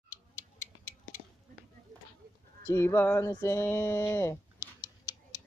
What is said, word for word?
जीवन से